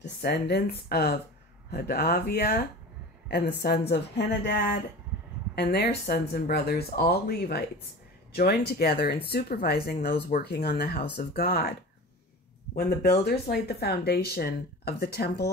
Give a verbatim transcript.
descendants of Hodaviah, and the sons of Henadad, and their sons and brothers, all Levites, joined together in supervising those working on the house of God. When the builders laid the foundation of the temple